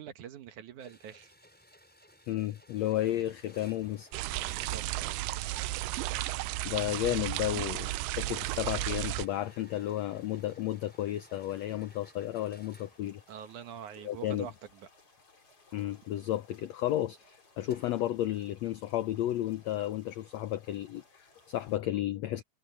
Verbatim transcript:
لك لازم نخليه بقى للاخر. امم اللي هو ايه ختامه مسك. ده جامد ده، وحته سبع ايام تبقى عارف انت اللي هو مده مده كويسه، ولا هي مده قصيره ولا هي مده طويله. آه الله ينور عليك، واخد جامد. راحتك بقى. امم بالظبط كده. خلاص اشوف انا برضو الاتنين صحابي دول، وانت وانت شوف صاحبك ال... صاحبك ال... بحيث